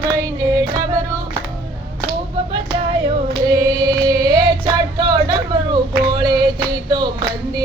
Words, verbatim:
લઈને ડમરું ખૂબ બજાયો રે, છઠ્ઠો ડમરું ગોળેથી તો મંદિર